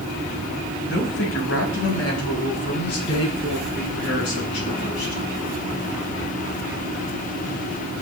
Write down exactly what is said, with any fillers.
No figure wrapped in a mantle will from this day forth make Paris unchallenged.